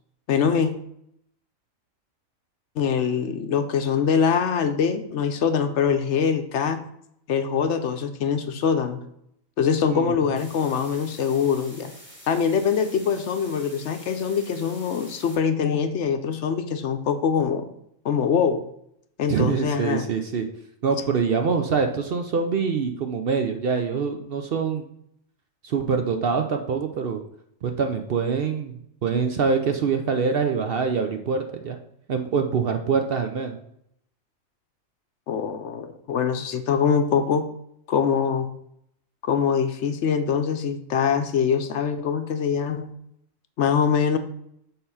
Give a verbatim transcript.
Bueno, en, en el, los que son del A al D no hay sótanos, pero el G, el K, el J, todos esos tienen su sótano. Entonces son como Mm, lugares como más o menos seguros ya. También depende del tipo de zombie, porque tú sabes que hay zombies que son súper inteligentes y hay otros zombies que son un poco como, como wow. Entonces, sí, ajá. sí, sí. No, pero digamos, o sea, estos son zombies como medios, ya, ellos no son súper dotados tampoco, pero pues también pueden, pueden saber que subir escaleras y bajar y abrir puertas, ya. Em- o empujar puertas al menos. O, bueno, eso sí está como un poco como, como difícil entonces si está, si ellos saben cómo es que se llama, más o menos.